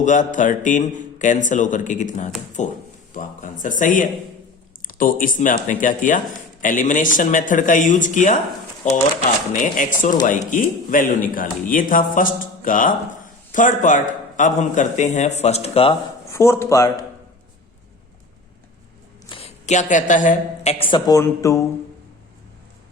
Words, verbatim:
होगा thirteen cancel होकर के कितना आ गया फोर, तो आपका आंसर सही है। तो इसमें आपने क्या किया, एलिमिनेशन मेथड का यूज किया और आपने एक्स और वाई की वैल्यू निकाली। ये था फर्स्ट का थर्ड पार्ट। अब हम करते हैं फर्स्ट का फोर्थ पार्ट। क्या कहता है, एक्स अपॉन टू